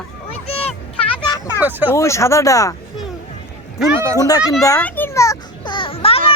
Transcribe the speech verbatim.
ওই সাদাটা কোনটা কিনবা?